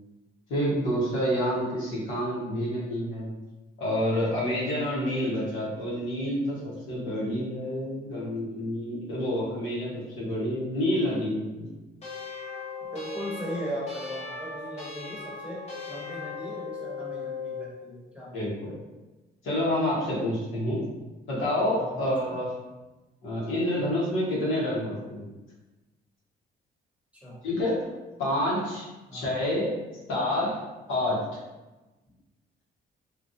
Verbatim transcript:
ठीक, दूसरा याम किसी काम भी नहीं है। और अमेजन और नील बचा, तो नील तो सबसे बड़ी है। गंग नी, वो अमेजन सबसे बड़ी है, नील नदी है भाई। बिल्कुल सही है आपका जवाब, मतलब नील नदी ही सबसे लंबी नदी है, एक शायद अमेजन भी बहती है, क्या ठीक है। चलो हम आपसे पूछते हैं, बताओ। हाँ पूछिए। अ, अ, इंद्रधनुष में कितने रंग होते हैं? अच्छा। ठीक है, पाँच, हाँ। छः, सात, आठ।